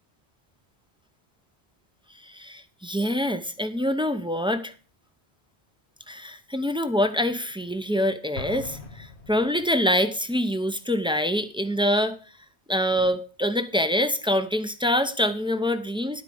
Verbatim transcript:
Yes, and you know what? And you know what I feel here is probably the lights we used to lie in the uh, on the terrace counting stars talking about dreams.